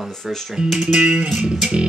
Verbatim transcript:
on the first string.